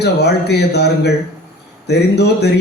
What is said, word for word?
வாழ்க்கையை தாருங்கள். தெரிந்தோ தெரிய